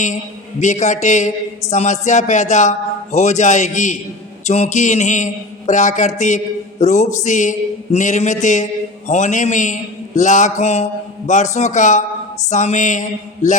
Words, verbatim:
विकट समस्या पैदा हो जाएगी, क्योंकि इन्हें प्राकृतिक रूप से निर्मित होने में लाखों वर्षों का समय लग